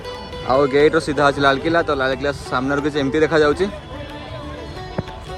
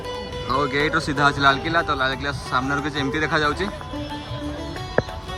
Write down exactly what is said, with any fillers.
आउ गेट सीधा अच्छे लालकिला तो लालकिला सामने किसी एमटी देखा जाउची